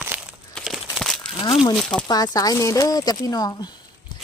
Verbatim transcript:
อ้าวมื้อนี้เขาปลาสายแน่เด้อจ้ะพี่น้อง